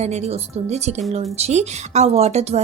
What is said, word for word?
అనేది వస్తుంది చికెన్లోంచి. ఆ వాటర్ ద్వారా